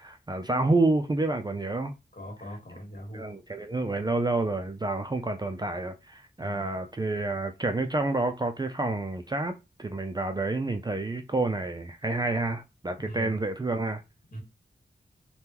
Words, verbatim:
À, Yahoo không biết bạn còn nhớ không? có có có Ừ, Yahoo. cái đến lúc ấy lâu lâu rồi, giờ nó không còn tồn tại rồi. Ừ. À, thì à, kiểu như trong đó có cái phòng chat, thì mình vào đấy mình thấy cô này hay hay ha, đặt cái tên Ừ. dễ thương ha. Ừ.